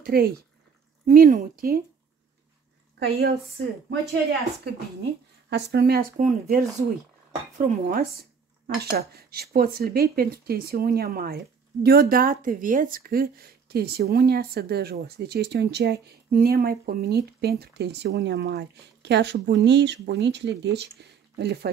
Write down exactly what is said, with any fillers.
trei minute ca el să măcerească bine, să primească un verzui frumos, așa, și poți să-l bei pentru tensiunea mare. Deodată vezi că tensiunea se dă jos. Deci este un ceai nemaipomenit pentru tensiunea mare. Chiar și bunii și bunicile, deci, le